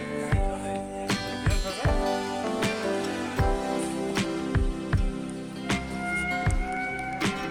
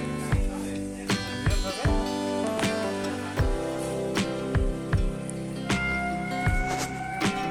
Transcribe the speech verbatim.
(no speech)